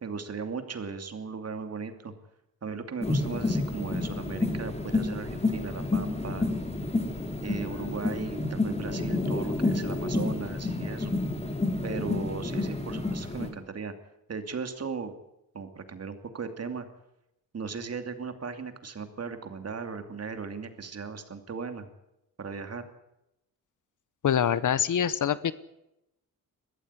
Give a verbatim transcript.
Me gustaría mucho, es un lugar muy bonito. A mí lo que me gusta más así como de Sudamérica podría ser Argentina, La Pampa, eh, Uruguay, también Brasil, todo lo que es el Amazonas y eso. Pero sí, sí, por supuesto que me encantaría. De hecho, esto, como para cambiar un poco de tema, no sé si hay alguna página que usted me pueda recomendar o alguna aerolínea que sea bastante buena para viajar. Pues la verdad sí, está la, apli-